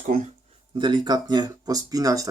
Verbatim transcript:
delikatnie pospinać.